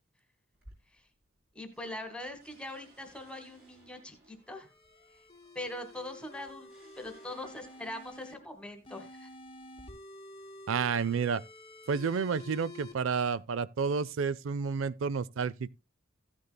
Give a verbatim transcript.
Y pues la verdad es que ya ahorita solo hay un niño chiquito, pero todos son adultos, pero todos esperamos ese momento. Ay, mira, pues yo me imagino que para, para todos es un momento nostálgico.